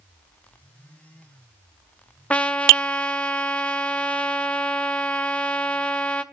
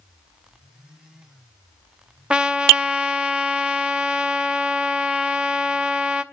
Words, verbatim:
(no speech)